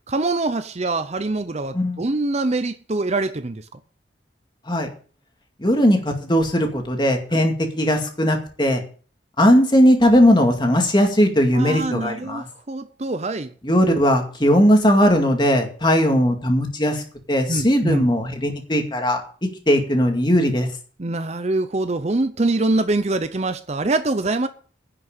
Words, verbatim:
カモノハシやハリモグラはうん、どんなメリットを得られてるんですか？はい。夜に活動することで天敵が少なくて、安全に食べ物を探しやすいというメリああー、ットがあなるります。ほど、はい。夜は気温が下がるので体温を保ちやすくてうんうん。水分も減りにくいから生きていくのに有利です。なるほど、本当にいろんな勉強ができました。ありがとうございます。